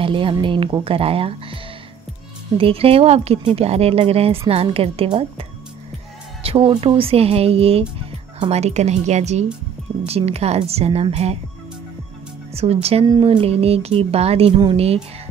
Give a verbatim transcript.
पहले हमने इनको कराया। देख रहे हो आप कितने प्यारे लग रहे हैं स्नान करते वक्त। छोटू से हैं ये हमारे कन्हैया जी, जिनका आज जन्म है। सो जन्म लेने के बाद इन्होंने